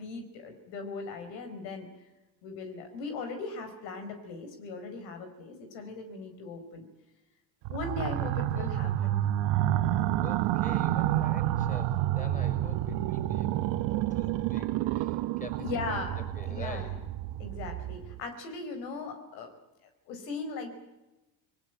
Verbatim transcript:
beat uh, the whole idea, and then we will. We already have planned a place. We already have a place. It's only that we need to open. One day, I hope it will happen. Okay, alright, chef. Then I hope it will be able to be kept in a Yeah, better way, right? yeah, exactly. Actually, you know, uh, seeing like